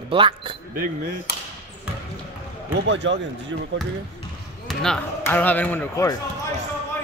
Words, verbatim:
Black. Big Mitch. What about jogging? Did you record your game? Nah, I don't have anyone to record.